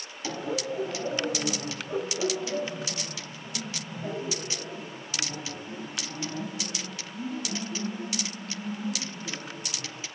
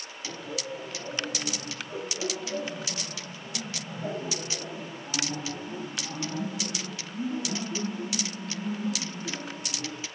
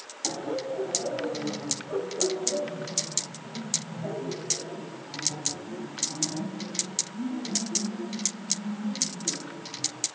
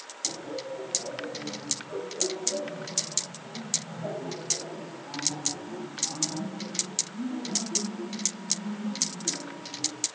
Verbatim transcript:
(no speech)